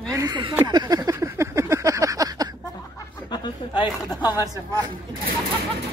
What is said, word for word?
मेरी सेक्शन आता है। आई खुदा हमारे से